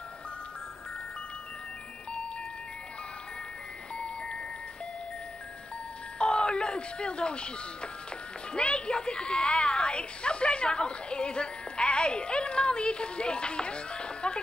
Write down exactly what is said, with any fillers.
Oh, leuk, speeldoosjes. Nee, die had ik niet. Ja, ik nou, blijf nou toch eerder. Hey. Helemaal niet, ik heb het toch eerst. Mag ik